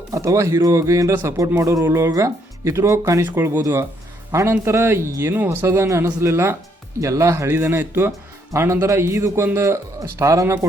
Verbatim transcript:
ಅಥವಾ ಹೀರೋಗೆ ಏನಾರ ಸಪೋರ್ಟ್ ಮಾಡೋ ರೋಲ್ ಒಳಗೆ ಇದ್ರೊಳಗೆ ಕಾಣಿಸ್ಕೊಳ್ಬೋದು. ಆನಂತರ ಏನೂ ಹೊಸದನ್ನು ಅನ್ನಿಸ್ಲಿಲ್ಲ, ಎಲ್ಲ ಹಳಿದನೇ ಇತ್ತು. ಆನಂತರ ಇದಕ್ಕೊಂದು ಸ್ಟಾರನ್ನು